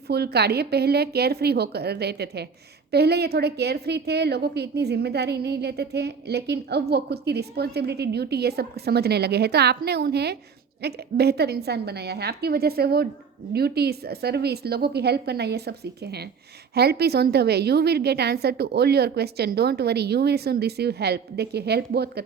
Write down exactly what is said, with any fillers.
Full काढ़िए। पहले care free होकर रहते थे, पहले ये थोड़े केयर फ्री थे, लोगों की इतनी जिम्मेदारी नहीं लेते थे, लेकिन अब वो खुद की रिस्पॉन्सिबिलिटी, ड्यूटी ये सब समझने लगे हैं। तो आपने उन्हें एक बेहतर इंसान बनाया है, आपकी वजह से वो ड्यूटी, सर्विस, लोगों की हेल्प करना ये सब सीखे हैं। Help is on the way, you will get answer to all your question, don't worry, you will soon receive help. देखिए हेल्प बहुत